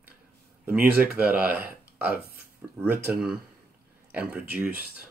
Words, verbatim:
The music that I, I've written and produced